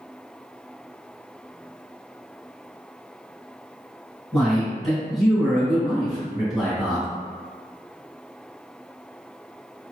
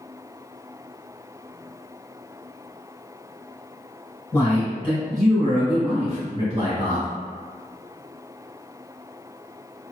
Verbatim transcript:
"Why, that you were a good wife," replied Bob.